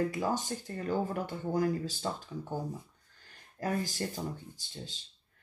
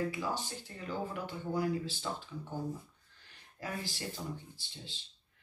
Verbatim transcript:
Het is lastig te geloven dat er gewoon een nieuwe start kan komen. Ergens zit er nog iets dus.